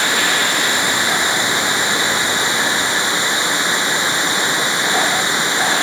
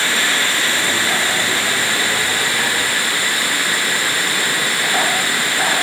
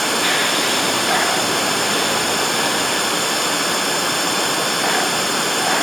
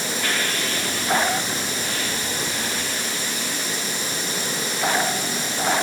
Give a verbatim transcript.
(no speech)